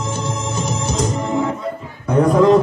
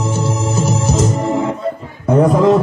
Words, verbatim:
Ayo salut.